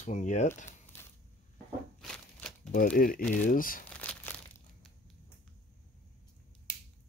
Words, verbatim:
one yet, but it is